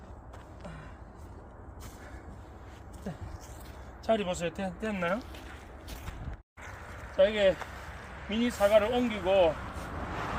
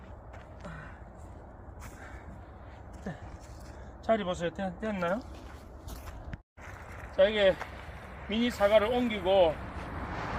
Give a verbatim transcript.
잘 입었어요. 됐, 됐나요? 자, 이게 미니 사과를 옮기고